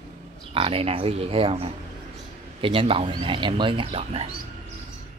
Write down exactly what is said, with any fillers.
À đây nè quý vị thấy không nè, cái nhánh bầu này nè em mới ngắt đoạn nè,